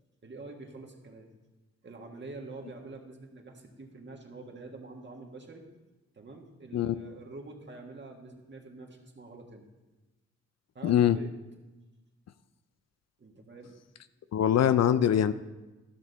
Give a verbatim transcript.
الاي اي بيخلص الكلام. العمليه اللي هو بيعملها بنسبه نجاح ستين في المية عشان هو بني ادم وعنده عامل بشري، تمام. مم. الروبوت هيعملها بنسبه مية في المية، مفيش حاجه اسمها غلط هنا. هيقعد في مم. البيت، انت فاهم؟ والله انا عندي يعني